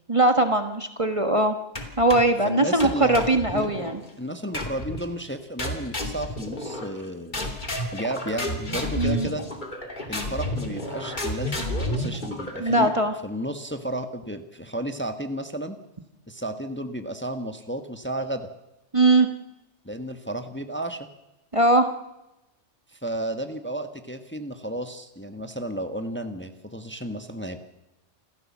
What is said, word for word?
لا طبعًا مش كله آه، هو يبقى الناس فالناس ال المقربين أوي ال يعني. الناس المقربين دول مش هيفرق معاهم إن في ساعة في النُص gap يعني، برضه كده، كده الفرح ما بيبقاش لازم procession بيبقى لأ في في طبعًا. النُص فرح ب في حوالي ساعتين مثلًا، الساعتين دول بيبقى ساعة مواصلات وساعة غدا، إمم. لإن الفرح بيبقى عشا. آه. فده بيبقى وقت كافي إن خلاص يعني مثلًا لو قُلنا إن الphoto session مثلًا هيبقى